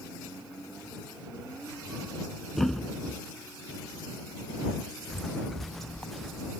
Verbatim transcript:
(no speech)